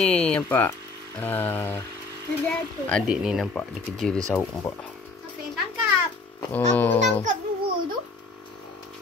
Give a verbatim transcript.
Ni nampak uh, adik ni nampak dia kerja dia sahut nampak. Siapa yang tangkap? Hmm. Aku tangkap dulu tu.